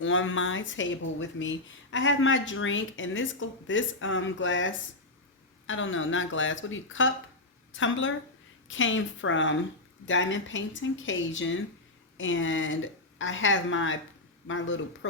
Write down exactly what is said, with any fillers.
on my table with me. I have my drink, and this this um glass, I don't know, not glass, what do you, cup, tumbler, came from Diamond Painting Cajun, and I have my my little pro